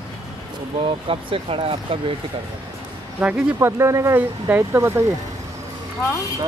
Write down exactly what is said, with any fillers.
वो कब से खड़ा है, आपका वेट ही कर रहा है। राखी जी, पतले होने का डाइट तो बताइए। हाँ